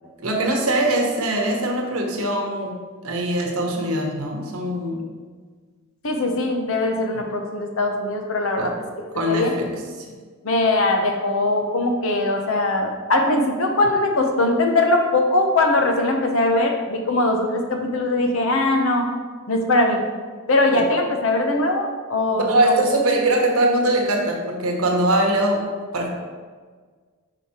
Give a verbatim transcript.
Lo que no sé es, eh, debe ser una producción ahí de Estados Unidos, ¿no? Son Sí, sí, sí, debe de ser una producción de Estados Unidos, pero la verdad es que esta con serie Netflix. me dejó como que, o sea, al principio cuando me costó entenderlo un poco, cuando recién lo empecé a ver, vi como dos o tres capítulos y dije, ah, no, no es para mí. Pero ya que lo empecé a ver de nuevo, oh, No, está súper y creo que a todo el mundo le encanta, porque cuando hablo,